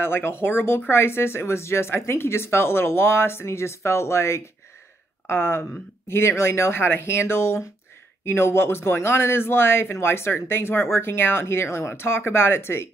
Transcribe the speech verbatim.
like a horrible crisis. It was just, I think he just felt a little lost, and he just felt like um, he didn't really know how to handle, you know, what was going on in his life and why certain things weren't working out, and he didn't really want to talk about it to